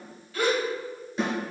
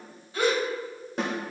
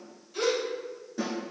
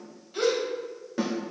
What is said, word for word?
(no speech)